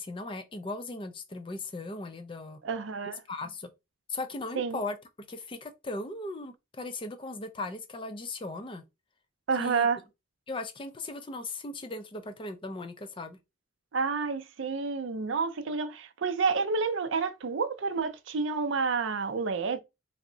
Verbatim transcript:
se não é igualzinho a distribuição ali do, do Aham. espaço. Só que não Sim. importa, porque fica tão parecido com os detalhes que ela adiciona que Aham. eu acho que é impossível tu não se sentir dentro do apartamento da Mônica, sabe? Ai, sim. Nossa, que legal. Pois é, eu não me lembro. Era tu ou tua irmã que tinha uma, o Lego?